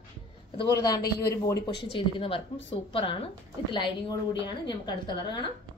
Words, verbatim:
അതുപോലെ ദാണ്ട് ഈ ഒരു ബോഡി പൊസിഷൻ ചെയ്തിരിക്കുന്ന വർക്കും സൂപ്പറാണ്. വിത്ത് ലൈനിങ്ങോട് കൂടിയാണ്. നമുക്ക് അടുത്ത കളർ കാണാം.